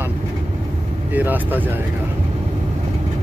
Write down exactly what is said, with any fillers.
ये रास्ता जाएगा।